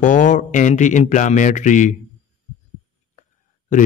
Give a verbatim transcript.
for anti-inflammatory